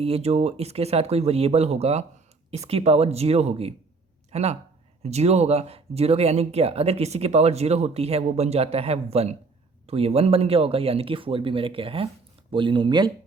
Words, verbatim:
ये जो इसके साथ कोई वेरिएबल होगा इसकी पावर जीरो होगी, है ना, जीरो होगा। जीरो का यानी क्या, अगर किसी की पावर जीरो होती है वो बन जाता है वन, तो ये वन बन गया होगा, यानी कि फोर भी मेरा क्या है, पॉलिनोमियल